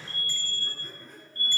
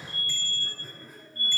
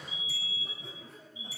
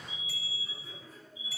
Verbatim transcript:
(no speech)